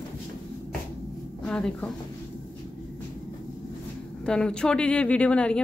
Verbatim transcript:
हाँ देखो, तो छोटी जी वीडियो बना रही है